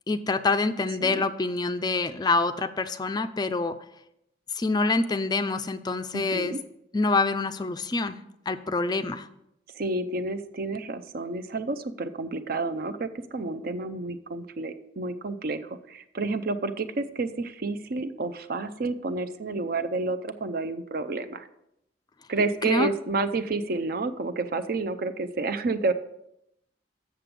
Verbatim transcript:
y tratar de entender la Sí. opinión de la otra persona, pero si no la entendemos, entonces Ujú. no va a haber una solución al problema. Sí, tienes tienes razón, es algo supercomplicado, ¿no? Creo que es como un tema muy confle muy complejo. Por ejemplo, ¿por qué crees que es difícil o fácil ponerse en el lugar del otro cuando hay un problema? ¿Crees que Creo es más difícil, no? Como que fácil no creo que sea. Te